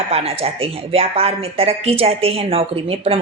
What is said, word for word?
पाना चाहते हैं, व्यापार में तरक्की चाहते हैं, नौकरी में प्रमोशन